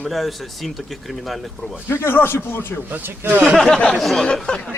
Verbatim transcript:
Помиляюся, сім таких кримінальних проваджень. Скільки грошей отримав? Та чекай.